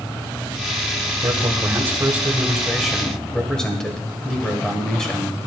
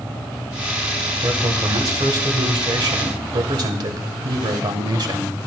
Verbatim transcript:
Therefore perhaps first the Hebrew station represented Hebrew domination.